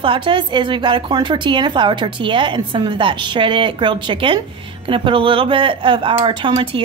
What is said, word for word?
Flautas is we've got a corn tortilla and a flour tortilla and some of that shredded grilled chicken. I'm gonna put a little bit of our tomatillo